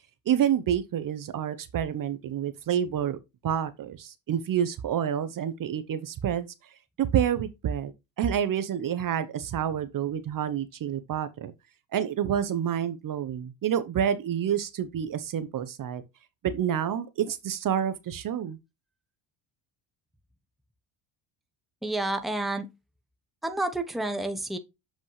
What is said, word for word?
Even bakeries are experimenting with flavor butters, infused oils, and creative spreads to pair with bread. And I recently had a sourdough with honey chili butter, and it was mind blowing. You know, bread used to be a simple side, but now it's the star of the show. Yeah, and another trend I see